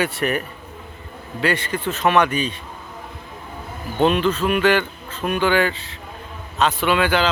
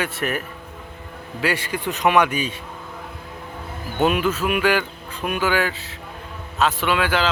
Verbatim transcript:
রয়েছে বেশ কিছু সমাধি। বন্ধু সুন্দর সুন্দরের আশ্রমে যারা